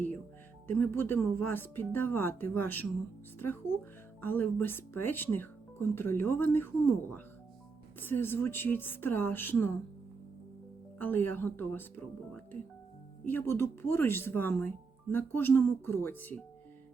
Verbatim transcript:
де ми будемо вас піддавати вашому страху, але в безпечних, контрольованих умовах. Це звучить страшно, але я готова спробувати. Я буду поруч з вами на кожному кроці.